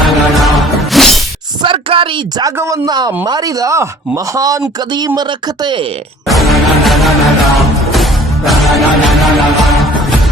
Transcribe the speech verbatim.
ಸರ್ಕಾರಿ ಜಾಗವನ್ನ ಮಾರಿದ ಮಹಾನ್ ಕದೀಮರ ಕತೆ.